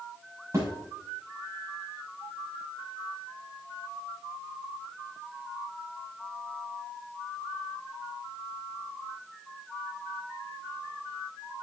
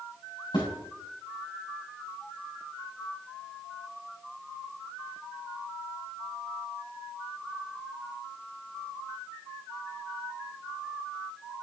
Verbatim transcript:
(no speech)